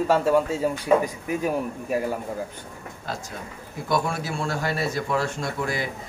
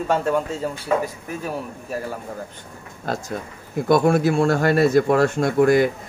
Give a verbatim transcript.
বানতে বানতে যেমন শিখতে শিখতেই যেমন ঢুকে গেলাম ব্যবসা। আচ্ছা, কখনো কি মনে হয় না যে পড়াশোনা করে